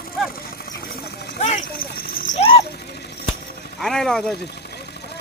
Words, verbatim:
आणायला वाजायचे